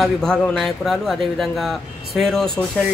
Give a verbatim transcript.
విభాగం నాయకురాలు, అదేవిధంగా స్వేరో సోషల్